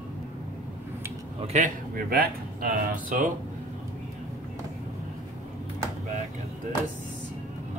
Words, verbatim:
Okay, we're back. Uh, so back at this.